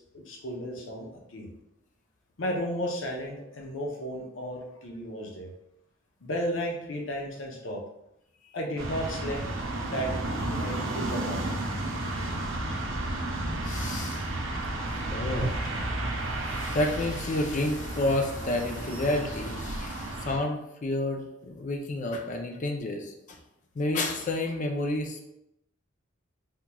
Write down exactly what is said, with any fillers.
school bell sound again. My room was silent and no phone or T V was there. Bell rang three times and stopped. I did not sleep that night. Oh, that means your dream crossed that into reality. Sound feared waking up and it dangerous. Maybe same memories